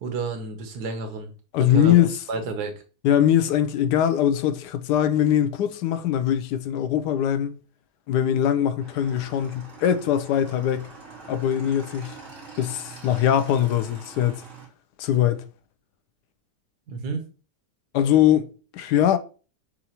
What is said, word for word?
Oder einen bisschen längeren? Also Dafür mir einfach ist, weiter weg. ja, mir ist eigentlich egal, aber das wollte ich gerade sagen, wenn wir einen kurzen machen, dann würde ich jetzt in Europa bleiben. Und wenn wir ihn lang machen, können wir schon etwas weiter weg. Aber jetzt nicht bis nach Japan oder so. Das wäre jetzt zu weit. Mhm. Also, ja.